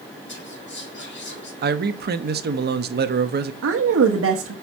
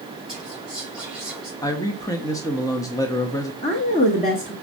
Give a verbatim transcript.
I reprint Mister Malone's letter of resignation. I know the best